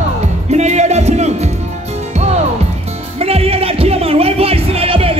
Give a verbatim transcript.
Me not hear that, you know. Me not hear that, man. Why voice in your belly?